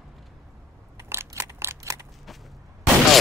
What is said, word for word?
(no speech)